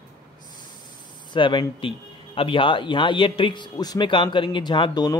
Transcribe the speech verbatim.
Seventy. अब यहाँ यहाँ ये ट्रिक्स उसमें काम करेंगे जहाँ दोनों